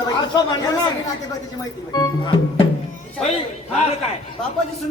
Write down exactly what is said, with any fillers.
असं म्हणलं ना, नातेवाईकाची माहिती काय